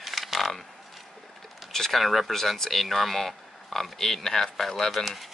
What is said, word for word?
Um, just kind of represents a normal um, eight and a half by eleven